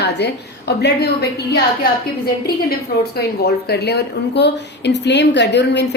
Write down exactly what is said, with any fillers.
आ जाए और ब्लड में वो बैक्टीरिया आके आपके डिसेंट्री के लिम्फ नोड्स को इन्वॉल्व कर ले और उनको इन्फ्लेम कर दे और उनमें